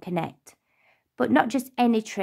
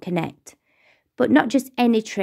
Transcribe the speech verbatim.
connect. But not just any train.